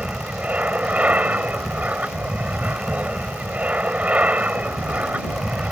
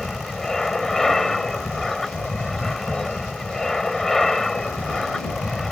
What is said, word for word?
(no speech)